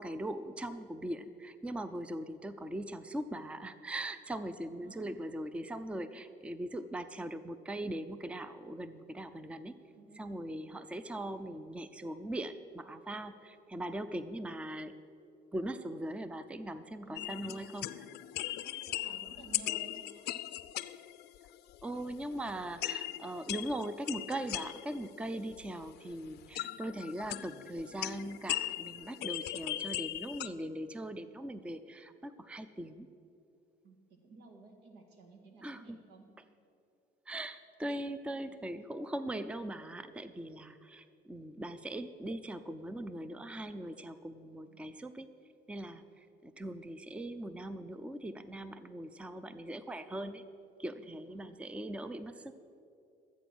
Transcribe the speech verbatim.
cái độ trong của biển. Nhưng mà vừa rồi thì tôi có đi chèo súp bà trong cái chuyến du lịch vừa rồi. Thì xong rồi ví dụ bà trèo được một cây đến một cái đảo gần một cái đảo gần gần ấy, xong rồi họ sẽ cho mình nhảy xuống biển mặc áo phao. Thì bà đeo kính thì bà cúi mắt xuống dưới để bà sẽ ngắm xem có san hô hay không. Ồ nhưng mà uh, đúng rồi, cách một cây bà, cách một cây đi trèo thì tôi thấy là tổng thời gian cả mình bắt đầu trèo cho đến lúc mình đến đấy chơi, đến lúc mình về mất khoảng hai tiếng. Thì cũng lâu đấy, em bà trèo như thế bà có mệt không? tôi tôi thấy cũng không mệt đâu bà, tại vì là um, bà sẽ đi trèo cùng với một người nữa, hai người trèo cùng một cái súp ấy, nên là thường thì sẽ một nam một nữ, thì bạn nam bạn ngồi sau bạn ấy sẽ khỏe hơn ấy, kiểu thế bà sẽ đỡ bị mất sức.